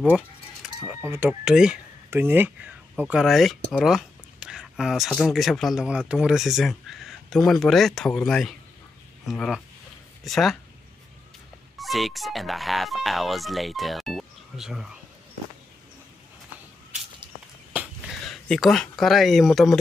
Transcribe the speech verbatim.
bo otok tui tuni okarai oro sadong kisa phlan dong na tungre sejeng tungman pore thogrnai oro kisa six and a half hours later iko karai motamoti